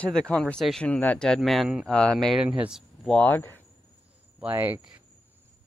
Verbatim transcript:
to the conversation that Deadman uh, made in his vlog, like,